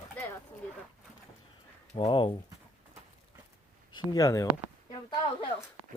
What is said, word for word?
네, 맞습니다. 와우. 신기하네요. 여러분 따라오세요.